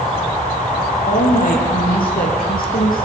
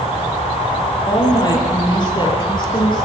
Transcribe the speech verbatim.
All right, Mister Systems